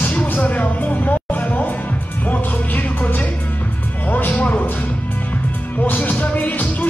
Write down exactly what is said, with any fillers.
Si vous avez un mouvement, vraiment, montre pied du côté, rejoins l'autre. On se stabilise toujours.